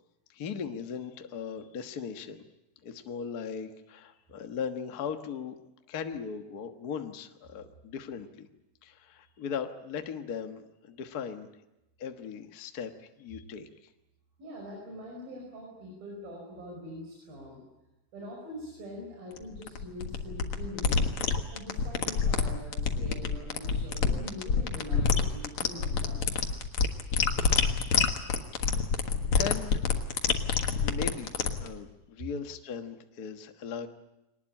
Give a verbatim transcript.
Healing isn't a destination, it's more like uh, learning how to carry your wo- wounds uh, differently without letting them define every step you take. Yeah, that reminds me of how people talk about being strong, when often strength, I think, just means endurance. Like despite being tired, scared, or unsure, you're moving in light of beauty and love. And maybe uh, real strength is allowing